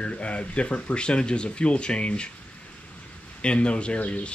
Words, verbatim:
uh, different percentages of fuel change in those areas.